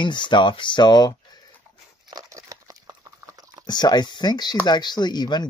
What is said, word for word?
stuff. So, so I think she's actually even